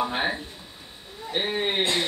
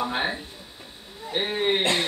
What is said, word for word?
Hey.